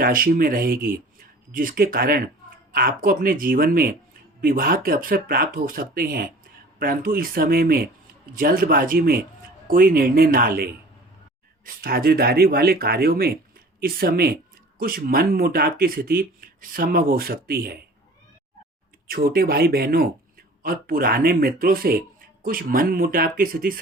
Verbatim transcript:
राशि में रहेगी, जिसके कारण आपको अपने जीवन में विवाह के अवसर प्राप्त हो सकते हैं, परंतु इस समय में जल्दबाजी में कोई निर्णय ना लें। साझेदारी वाले कार्यों में इस समय कुछ मन मुटाव की स्थिति संभव हो सकती है। छोटे भाई बहनों और पुराने मित्रों से कुछ मन मुटाव की स्थिति